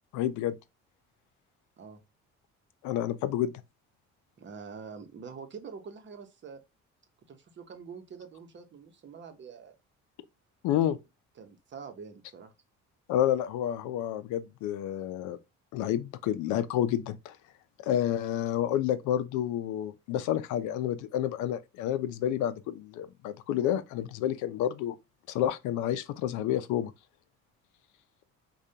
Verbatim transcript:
رهيب بجد. اه. انا انا بحبه جدا. آه، ده هو كبر وكل حاجه، بس آه، كنت بشوف له كام جون كده بيقوم شايط من نص الملعب، يا- امم كان صعب يعني بصراحه. لا لا لا، هو هو بجد آه، لعيب لعيب قوي جدا. أه واقول لك برضو، بس اقول لك حاجه، انا بت... انا ب... انا يعني انا بالنسبه لي بعد كل بعد كل ده، انا بالنسبه لي كان برضو صلاح كان عايش فتره ذهبيه في روما.